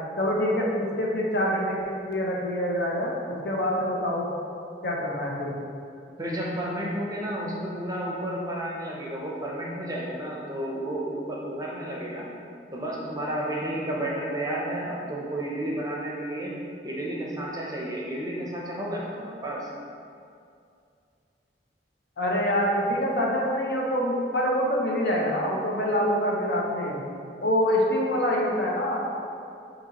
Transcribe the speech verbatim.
चलो ठीक है, इसके फिर चार घंटे क्लियर रख दिया जाएगा। उसके बाद बताओ क्या करना है। फिर जब फर्मेंट होंगे ना उसको पूरा ऊपर ऊपर आने लगेगा, वो फर्मेंट हो जाएगा ना तो वो ऊपर उभरने लगेगा। तो बस तुम्हारा इडली का बैटर तैयार है। अब तुमको इडली बनाने के लिए इडली का सांचा चाहिए। इडली का सांचा होगा तुम्हारे पास? अरे यार इडली का सांचा तो नहीं है तो, पर वो तो मिल जाएगा। वो तो मैं ला लूंगा फिर आपसे। वो स्टीम वाला ही होता है ना।